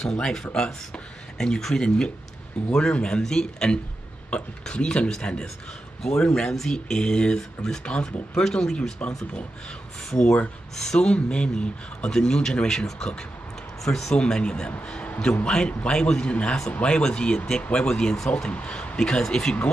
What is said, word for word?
life for us, and you create a new Gordon Ramsay, and uh, please understand this, Gordon Ramsay is responsible, personally responsible for so many of the new generation of cook, for so many of them. The why why was he an asshole? Why was he a dick? Why was he insulting? Because if you go